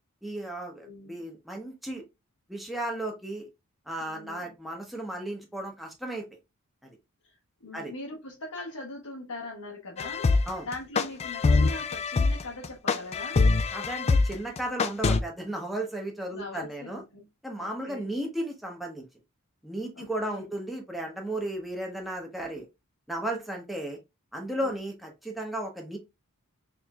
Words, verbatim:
ఈ ఆహ్, బి మంచి విషయాల్లోకి ఆహ్, నా హ్మ్. మనసును మళ్లించుకోవడం కష్టమైపోయింది. అది. హ్మ్. అది. మీరు పుస్తకాలు చదువుతూ ఉంటారన్నారు కదా! అవును. దాంట్లో మీకు నచ్చిన ఒక చిన్న కథ చెప్పగలరా? కథ అంటే చిన్న కథలుండవు. పెద్ద నవల్స్ అవి చదువుతాను నవల్సే నేను. ఉంటాయి. అంటే ఓకే. మామూలుగా నీతిని సంబంధించింది. నీతి కూడా ఓకే. ఉంటుంది. ఇప్పుడు 'యండమూరి వీరేంద్రనాథ్' గారి నవల్స్ అంటే అందులోని ఖచ్చితంగా ఒక ని